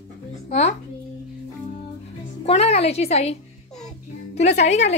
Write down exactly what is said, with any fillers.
हा कोणाला घालायची साडी? तुला साडी घालायची?